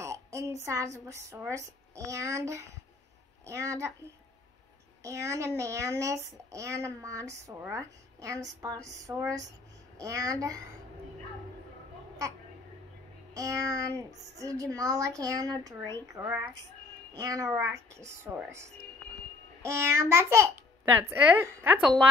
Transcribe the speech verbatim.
inside of a source and and and a mammoth and a mosasaur and a spinosaurus and and Stygimoloch and a Dracorex and a Rachosaurus. And that's it. That's it? That's a lot.